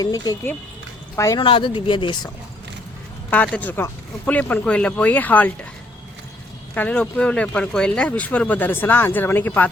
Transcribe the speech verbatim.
இன்னைக்கு பதினொன்றாவது திவ்ய தேசம் பார்த்துட்ருக்கோம். உப்புலியப்பன் கோயிலில் போய் ஹால்ட். காலையில் உப்புலியப்பன் கோயிலில் விஸ்வரூப தரிசனம் அஞ்சரை மணிக்கு பார்த்து